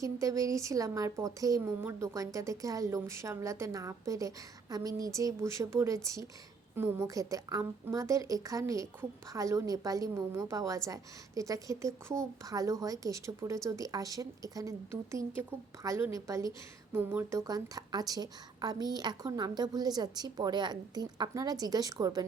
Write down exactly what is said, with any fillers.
কিনতে বেরিয়েছিলাম, আর পথে এই মোমোর দোকানটা দেখে আর লোম সামলাতে না পেরে আমি নিজেই বসে পড়েছি মোমো খেতে। আমাদের এখানে খুব ভালো নেপালি মোমো পাওয়া যায়, যেটা খেতে খুব ভালো হয়। কেষ্টপুরে যদি আসেন, এখানে দু তিনটে খুব ভালো নেপালি মোমোর দোকান আছে। আমি এখন নামটা ভুলে যাচ্ছি, পরে একদিন আপনারা জিজ্ঞেস করবেন।